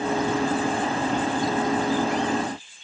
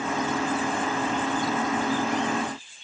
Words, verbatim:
(no speech)